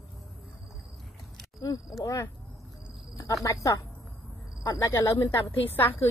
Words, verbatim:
Ừ, bộ này ọt đạch rồi ọt đạch là lớn mình tập thi xa cứ